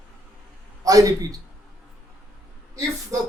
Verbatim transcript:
I repeat, if the